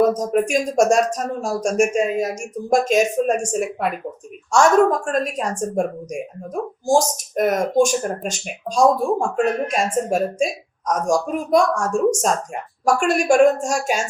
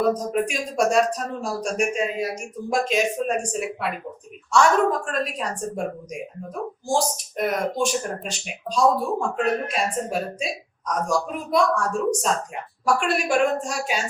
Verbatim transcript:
ಪ್ರತಿಯೊಂದು ಪದಾರ್ಥನೂ ನಾವು ತಂದೆ ತಾಯಿಯಾಗಿ ತುಂಬಾ ಕೇರ್ಫುಲ್ ಆಗಿ ಸೆಲೆಕ್ಟ್ ಮಾಡಿ ಕೊಡ್ತೀವಿ. ಆದ್ರೂ ಮಕ್ಕಳಲ್ಲಿ ಕ್ಯಾನ್ಸರ್ ಬರಬಹುದೇ ಅನ್ನೋದು ಮೋಸ್ಟ್ ಪೋಷಕರ ಪ್ರಶ್ನೆ. ಹೌದು, ಮಕ್ಕಳಲ್ಲೂ ಕ್ಯಾನ್ಸರ್ ಬರುತ್ತೆ, ಅದು ಅಪರೂಪ ಆದ್ರೂ ಸಾಧ್ಯ. ಮಕ್ಕಳಲ್ಲಿ ಬರುವಂತಹ ಕ್ಯಾನ್ಸರ್